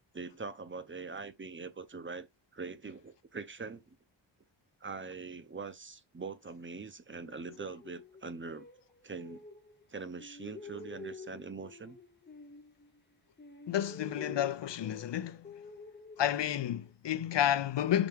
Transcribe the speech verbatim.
They talk about A I being able to write creative fiction. I was both amazed and a little bit unnerved. Can can a machine truly understand emotion? That's the million dollar question, isn't it? I mean, it can mimic